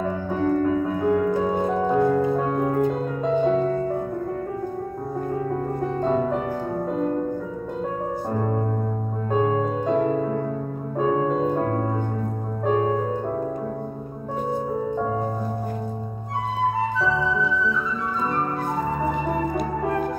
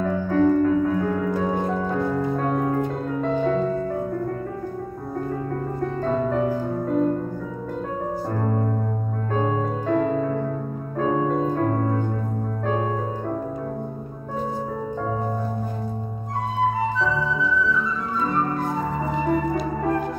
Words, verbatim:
(no speech)